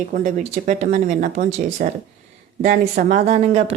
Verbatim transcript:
లేకుండా విడిచిపెట్టమని విన్నపం చేశారు. దానికి సమాధానంగా